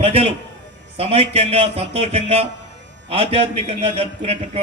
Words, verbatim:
ప్రజలు సమైక్యంగా సంతోషంగా ఆధ్యాత్మికంగా జరుపుకునేటటువంటి